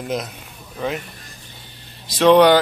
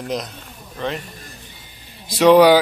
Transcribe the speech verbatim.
uh, right? So. Uh,